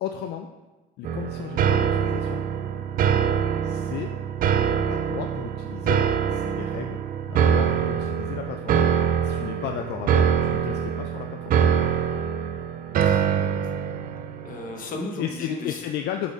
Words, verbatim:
Autrement, les conditions générales d'utilisation, c'est un droit pour l'utiliser, c'est des règles, un droit pour utiliser la plateforme. Si tu n'es pas d'accord avec, tu ne t'inscris pas sur la plateforme. Euh, sommes-nous Et obligés c'est de et c'est légal de